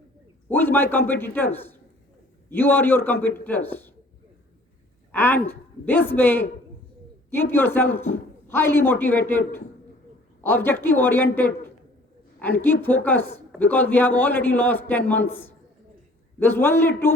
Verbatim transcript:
Who is my competitors? You are your competitors. And this way, keep yourself highly motivated, objective oriented, and keep focus, because we have already lost ten months. There's only two